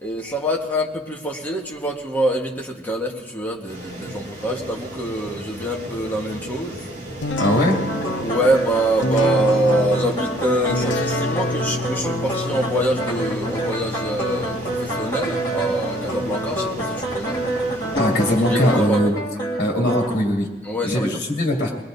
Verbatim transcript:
Et ça va être un peu plus facile et tu vas, tu vas éviter cette galère que tu as des, des, des embouteillages. Je t'avoue que je vis un peu la même chose. Ah ouais? Ouais, bah, bah j'habite, euh, ça fait six mois que je, que je suis parti en voyage, de, en voyage euh, professionnel à Casablanca, je sais pas si tu connais. Ah, Casablanca, euh, euh, au Maroc, oui, oui, oui. Ouais, je, je suis bien,